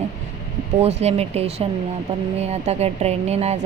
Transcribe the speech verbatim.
post लिमिटेशनला, पण मी आता काय ट्रेनने नाही